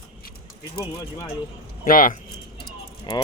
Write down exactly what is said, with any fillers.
ปิดวงแล้วชิมาอยู่อ่า